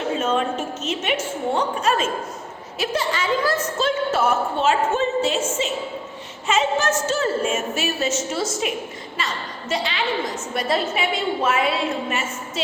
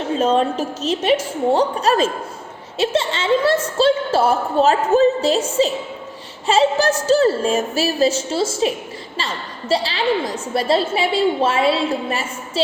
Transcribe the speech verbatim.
learn to keep its smoke away. If the animals could talk, what would they say? Help us to live, we wish to stay. Now, the animals, whether it may be wild, domestic,